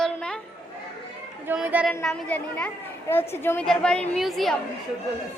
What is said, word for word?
না, জমিদারের নামই জানি না। এটা হচ্ছে জমিদার বাড়ির মিউজিয়াম।